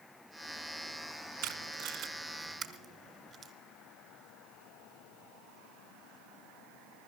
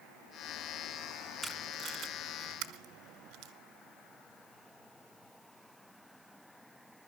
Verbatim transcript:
(no speech)